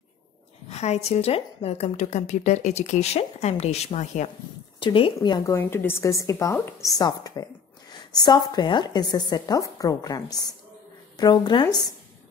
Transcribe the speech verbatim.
Hi children, welcome to Computer Education. I am Reshma here. Today we are going to discuss about software. Software is a set of programs. Programs